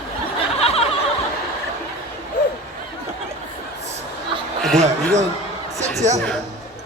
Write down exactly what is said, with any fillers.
뭐야 이건 세트야?